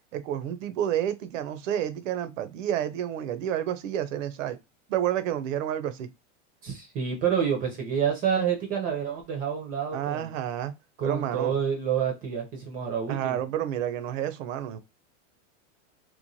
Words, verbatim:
escoger un tipo de ética, no sé, ética de la empatía, ética comunicativa, algo así, y hacer ensayo. ¿Te acuerdas que nos dijeron algo así? Sí, pero yo pensé que ya esas éticas las habíamos dejado a un lado con, Ajá, pero con mano, todas las actividades que hicimos ahora último. claro, pero mira que no es eso, mano.